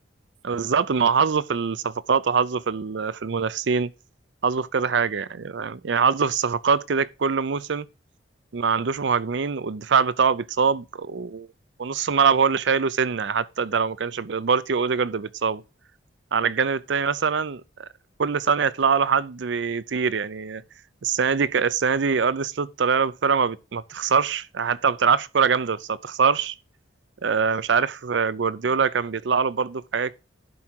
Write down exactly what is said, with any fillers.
بالظبط، ما هو حظه في الصفقات وحظه في ال- في المنافسين، حظه في كذا حاجة يعني، فاهم؟ يعني حظه في الصفقات كده كل موسم ما عندوش مهاجمين، والدفاع بتاعه بيتصاب و... ونص الملعب هو اللي شايله سنة، حتى ده لو ما كانش بارتي واوديجارد بيتصابوا. على الجانب التاني مثلا كل ثانية يطلع له حد بيطير يعني. السنة دي السنة دي أرض سلوت طلع له بفرقة ما, بت... ما بتخسرش يعني، حتى ما بتلعبش كورة جامدة بس ما بتخسرش. آه، مش عارف، آه، جوارديولا كان بيطلع له برضه في حاجات